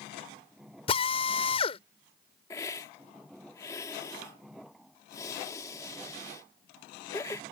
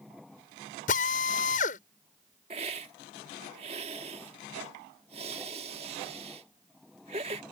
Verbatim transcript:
(no speech)